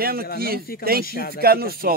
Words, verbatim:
que tem que ficar no sol.